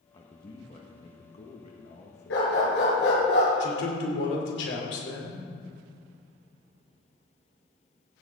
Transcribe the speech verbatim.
She took to one of the chaps then?